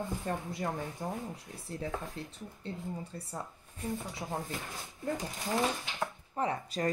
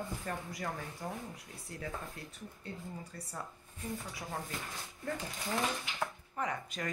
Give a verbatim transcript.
vous faire bouger en même temps, donc je vais essayer d'attraper tout et de vous montrer ça une fois que j'aurai enlevé le carton. Voilà, j'ai